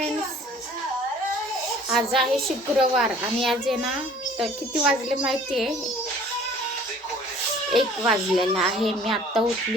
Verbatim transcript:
आज आहे शुक्रवार आणि आज आहे ना तर किती वाजले माहिती आहे, एक वाजलेला आहे. मी आत्ता उठली